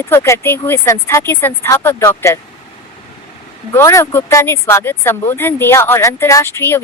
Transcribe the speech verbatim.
नेतृत्व करते हुए संस्था के संस्थापक डॉक्टर गौरव गुप्ता ने स्वागत संबोधन दिया और अंतर्राष्ट्रीय